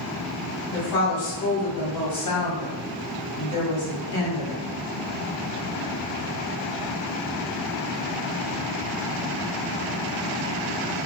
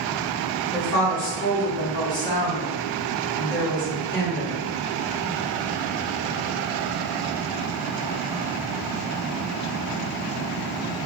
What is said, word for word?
Their father scolded them both soundly, and there was an end of it.